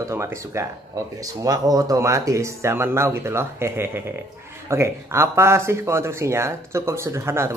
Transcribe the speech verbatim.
otomatis juga. Oke, semua otomatis zaman now gitu loh. Hehehe. Oke, apa sih konstruksinya? Cukup sederhana teman-teman.